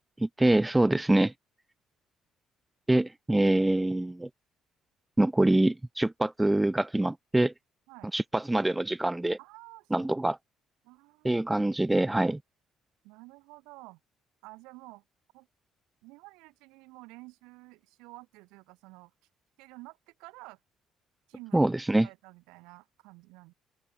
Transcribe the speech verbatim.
いて、そうですね。で、えー、残り出発が決まって、はい。出発までの時間で、ああ、なんとかあっていう感じで、はい。あ、なるほど。あ、じゃあもう、こ、日本にいるうちにもう練習し終わってるというか、その、聞聞けるようになってから、勤務そうにですね。切り替えたみたいな感じなんです。